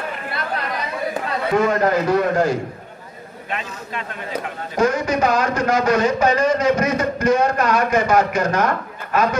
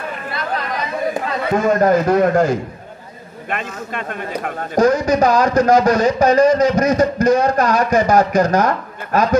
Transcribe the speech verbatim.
दो अढ़ाई दो अढ़ाई। कोई भी बात ना बोले, पहले रेफरी से प्लेयर का हक है बात करना। आप